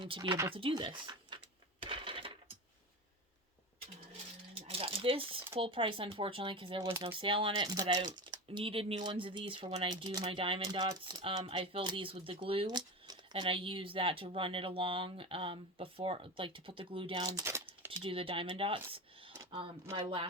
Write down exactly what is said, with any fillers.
to be able to do this. And I got this full price, unfortunately, because there was no sale on it, but I needed new ones of these for when I do my diamond dots. Um, I fill these with the glue, and I use that to run it along um, before, like to put the glue down to do the diamond dots. Um, my last